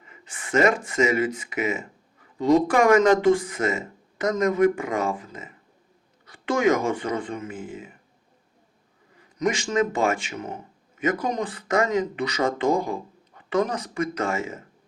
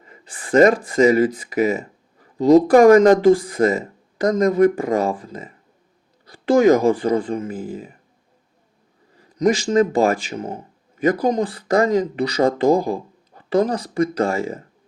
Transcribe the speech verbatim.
Серце людське лукаве над усе та невиправне. Хто його зрозуміє? Ми ж не бачимо, в якому стані душа того, хто нас питає.